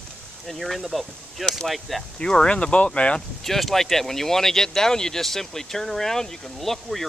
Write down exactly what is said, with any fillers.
and you're in the boat, just like that. You are in the boat, man. Just like that. When you want to get down, you just simply turn around. You can look where you're